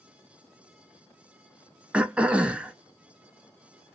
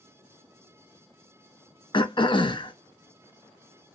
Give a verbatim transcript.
(no speech)